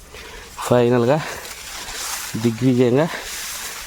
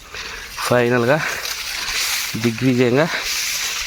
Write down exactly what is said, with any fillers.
ఫైనల్గా దిగ్విజయంగా